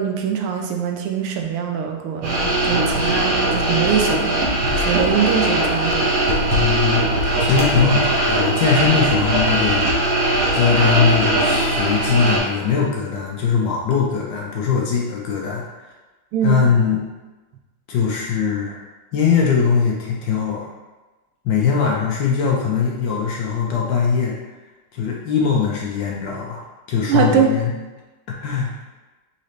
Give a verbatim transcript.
你平常喜欢听什么样的歌呢？就是其他不同类型的，除了运动型的歌。其实不好，我健身的时候会在家里随机的，也没有歌单，就是网络歌单，不是我自己的歌单。嗯但就是音乐这个东西挺挺好玩儿，每天晚上睡觉可能有的时候到半夜，就是 emo 的时间，你知道吧？就啊，对，双人